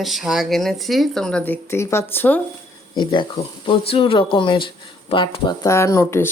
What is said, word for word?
শাক এনেছি, তোমরা দেখতেই পাচ্ছ। এই দেখো প্রচুর রকমের পাট পাতা, নোটে